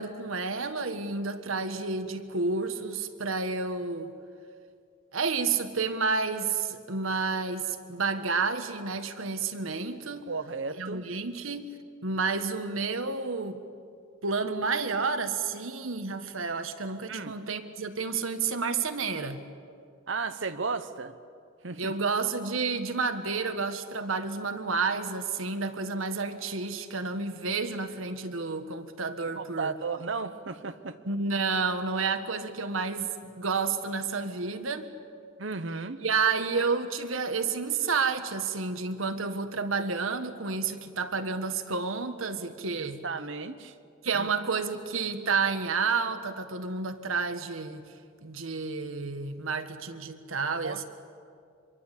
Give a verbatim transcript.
com ela e indo atrás de, de cursos para eu... É isso, ter mais, mais bagagem, né, de conhecimento, Correto. realmente, mas o meu plano maior, assim, Rafael, acho que eu nunca te Hum. contei, mas eu tenho um sonho de ser marceneira. Ah, você gosta? Eu gosto de, de madeira, eu gosto de trabalhos manuais, assim, da coisa mais artística, eu não me vejo na frente do computador por... Computador, não? Não, não é a coisa que eu mais gosto nessa vida. E Uhum. aí eu tive esse insight, assim, de enquanto eu vou trabalhando com isso que tá pagando as contas e que, Justamente. que é uma coisa que tá em alta, tá todo mundo atrás de, de marketing digital e as...